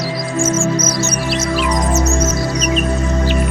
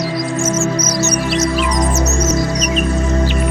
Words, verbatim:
(no speech)